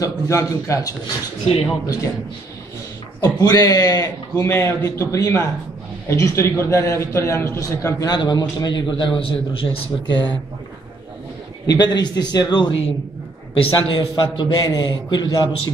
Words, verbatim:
Ti do anche un calcio adesso. Sì, no, lo schiamo. Oppure, come ho detto prima, è giusto ricordare la vittoria dell'anno scorso del campionato, ma è molto meglio ricordare quando si è retrocessi, perché ripetere gli stessi errori pensando di aver fatto bene, quello ti dà la possibilità